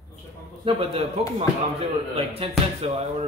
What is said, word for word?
No, but the Pokemon comes, they were like ten cents, so I ordered.